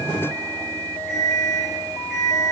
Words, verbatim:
(no speech)